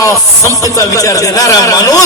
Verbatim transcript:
संपत्तीचा विचार देणारा माणूस